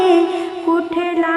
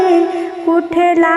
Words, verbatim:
कुठे